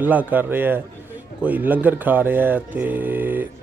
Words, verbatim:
ਗੱਲਾਂ ਕਰ ਰਿਹਾ, ਕੋਈ ਲੰਗਰ ਖਾ ਰਿਹਾ ਤੇ